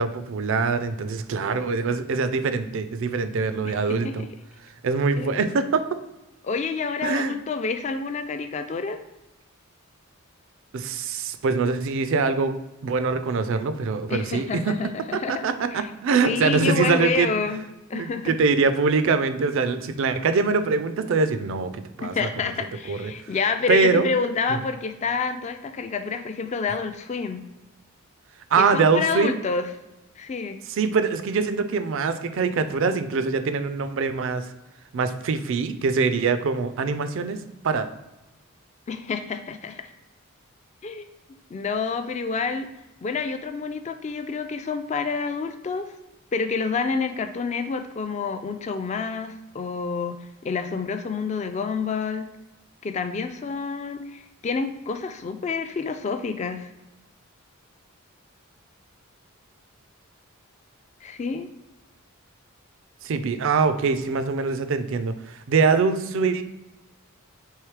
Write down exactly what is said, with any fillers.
popular, entonces claro, es, es, es diferente, es diferente verlo de adulto. Es muy bueno. Oye, ¿y ahora de adulto ves alguna caricatura? S- Pues no sé si sea algo bueno reconocerlo, pero, pero sí. O sea, no Sí, yo sé si es igual algo que, veo. que te diría públicamente. O sea, si en la calle me lo preguntas, te voy a decir, no, ¿qué te pasa? ¿Cómo se te ocurre? Ya, pero yo te Pero, preguntaba porque están todas estas caricaturas, por ejemplo, de Adult Swim, que ah, de son Adult para Swim. adultos. Sí. Sí, pero es que yo siento que más que caricaturas, incluso ya tienen un nombre más, más fifi, que sería como animaciones para. No, pero igual, bueno, hay otros monitos que yo creo que son para adultos, pero que los dan en el Cartoon Network como Un Show Más o El Asombroso Mundo de Gumball, que también son, tienen cosas súper filosóficas, ¿sí? Sí, pi- ah, ok, sí, más o menos esa te entiendo. De Adult Swim.